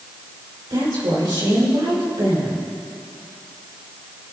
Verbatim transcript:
That's why she invited them.